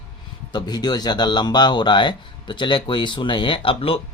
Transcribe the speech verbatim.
तो वीडियो ज़्यादा लंबा हो रहा है, तो चले कोई इशू नहीं है। अब लोग